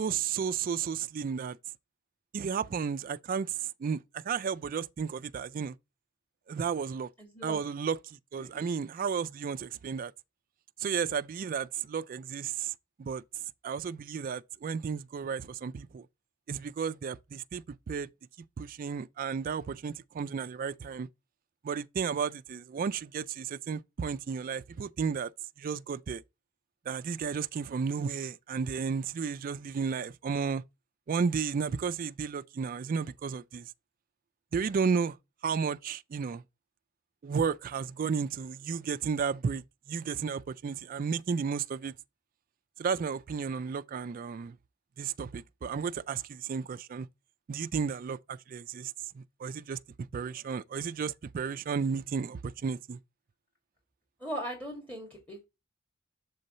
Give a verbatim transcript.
so so so so slim that if it happens, I can't mm, I can't help but just think of it as you know that was luck. It's That was love. lucky because I mean, how else do you want to explain that? So yes, I believe that luck exists, but I also believe that when things go right for some people, it's because they are they stay prepared, they keep pushing, and that opportunity comes in at the right time. But the thing about it is, once you get to a certain point in your life, people think that you just got there, that this guy just came from nowhere and then still is just living life. Um, one day now because he they lucky now, is it not because of this? They really don't know how much you know work has gone into you getting that break, you getting the opportunity, and making the most of it. So that's my opinion on luck and um this topic. But I'm going to ask you the same question. Do you think that luck actually exists, or is it just the preparation, or is it just preparation meeting opportunity? Oh, I don't think it